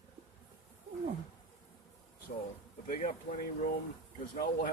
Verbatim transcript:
So, but they got plenty of room, because now we'll have